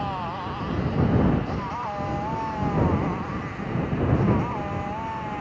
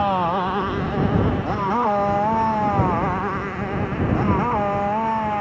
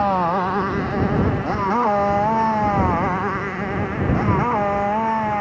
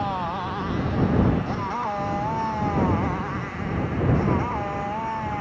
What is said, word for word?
(no speech)